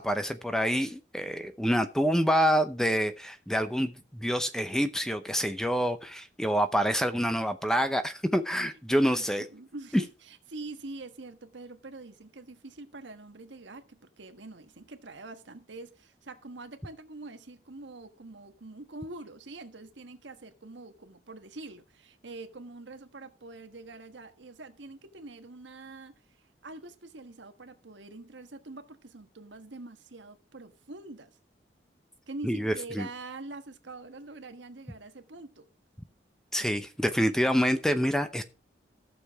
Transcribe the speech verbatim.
aparece por ahí eh, una tumba de, de algún dios egipcio, qué sé yo, y- o aparece alguna nueva plaga. Yo no sé. Sí, sí, es cierto, Pedro, pero dicen que es difícil para el hombre llegar, que porque, bueno, dicen que trae bastantes, o sea, como haz de cuenta, como decir, como, como, como un conjuro, ¿sí? Entonces tienen que hacer como, como por decirlo, eh, como un rezo para poder llegar allá, y, o sea, tienen que tener una, algo especializado para poder entrar a esa tumba porque son tumbas demasiado profundas, que ni Y defini- siquiera las excavadoras lograrían llegar a ese punto. sí, definitivamente, mira,